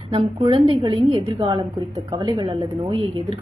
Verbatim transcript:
நம் குழந்தைகளின் எதிர்காலம் குறித்த கவலைகள் அல்லது நோயை எதிர்கொள்ள